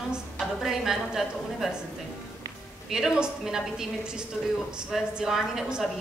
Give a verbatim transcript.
a dobré jméno této univerzity. Vědomostmi nabitými při studiu své vzdělání neuzavírám.